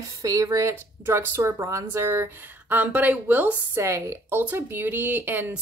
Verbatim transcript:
favorite drugstore bronzer. Um, but I will say Ulta Beauty in